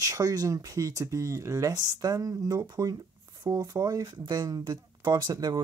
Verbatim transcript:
chosen P to be less than zero point four five, then the five percent level